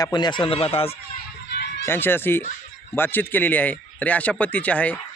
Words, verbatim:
आपण या संदर्भात आज यांच्याशी बातचीत केलेली आहे. तर अशा पद्धतीचे आहे.